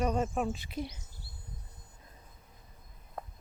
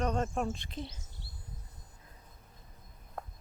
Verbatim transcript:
Zdrowe pączki.